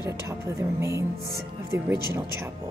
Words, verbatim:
at the top of the remains of the original chapel.